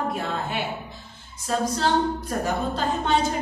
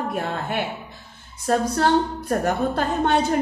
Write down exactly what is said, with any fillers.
गया है। सब रंग जगह होता है हमारे झंडे